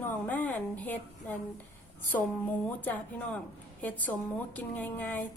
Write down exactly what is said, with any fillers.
น้องแม่เฮ็ดสมหมูจ้ะพี่น้องเฮ็ดสมหมูกินง่ายๆ